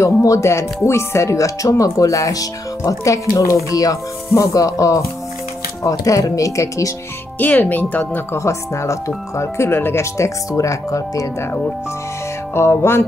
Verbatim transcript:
Modern, újszerű a csomagolás, a technológia, maga a, a termékek is élményt adnak a használatukkal, különleges textúrákkal például. A One